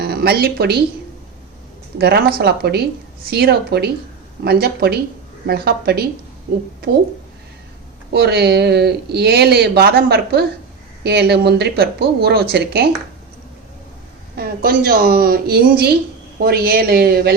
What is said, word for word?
மல்லிப்பொடி, கரம் மசாலா பொடி, சீரகப்பொடி, மஞ்சப்பொடி, மிளகாப்பொடி, உப்பு, ஒரு ஏழு பாதாம் பருப்பு, ஏழு முந்திரி பருப்பு ஊற வச்சுருக்கேன். கொஞ்சம் இஞ்சி, ஒரு ஏழு வெள்ளை